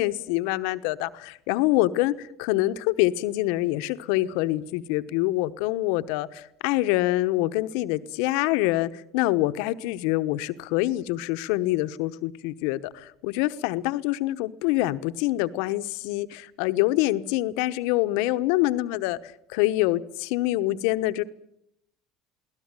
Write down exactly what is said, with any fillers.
练习慢慢得到。然后我跟可能特别亲近的人也是可以合理拒绝，比如我跟我的爱人，我跟自己的家人，那我该拒绝我是可以就是顺利的说出拒绝的。我觉得反倒就是那种不远不近的关系，呃，有点近，但是又没有那么那么的可以有亲密无间的这